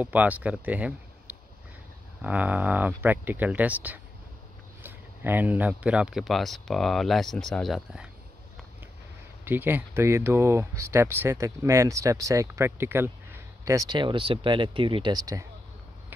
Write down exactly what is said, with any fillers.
पास करते हैं practical test and फिर आपके पास लाइसेंस आ जाता है। ठीक है, तो ये दो स्टेप्स है। तक मेन स्टेप्स है, एक प्रैक्टिकल टेस्ट है और उससे पहले थ्योरी टेस्ट है।